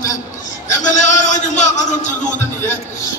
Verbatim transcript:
M L A I on your mark, I don't know what